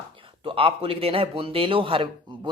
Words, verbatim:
तो आपको लिख देना है बुंदेलो हर